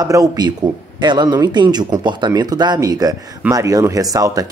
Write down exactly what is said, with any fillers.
Abra o bico. Ela não entende o comportamento da amiga. Mariano ressalta que